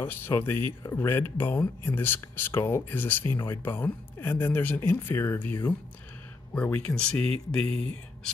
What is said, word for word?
So the red bone in this skull is a sphenoid bone, and then there's an inferior view where we can see the